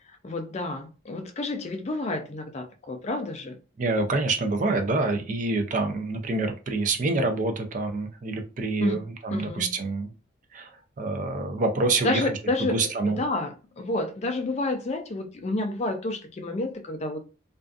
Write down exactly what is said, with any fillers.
Вот да. Вот скажите, ведь бывает иногда такое, правда же? Не, ну, конечно, бывает, да. И там, например, при смене работы там или при, М, там, мгм. допустим, э, вопросе Даже уехать жить в другую даже страну. да, вот. Даже бывает, знаете, вот у меня бывают тоже такие моменты, когда вот